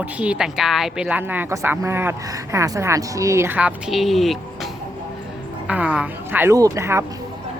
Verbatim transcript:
ที่แต่งกายเป็นล้านนาก็สามารถหาสถานที่นะครับที่ถ่ายรูปนะครับ